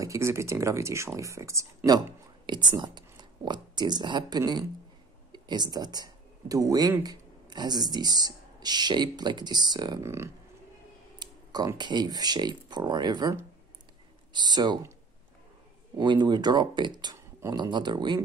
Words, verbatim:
like exhibiting gravitational effects. No, it's not. What is happening is that the wing has this shape, like this um, concave shape or whatever. So when we drop it on another wing,